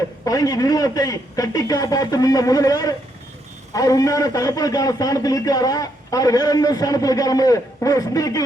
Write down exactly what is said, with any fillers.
வழங்கி நிறுவனத்தை கட்டி காப்பாற்றும் இந்த முதல்வர் அவர் உண்மையான தகப்பனுக்கான ஸ்தானத்தில் இருக்கிறாரா, அவர் வேற எந்த ஸ்தானத்தில் இருக்காரு சிந்திக்க